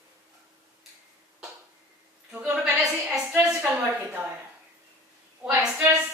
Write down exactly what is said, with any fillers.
क्योंकि उन्हें पहले से एस्टर्स कन्वर्ट किया हुआ है। वो एस्टर्स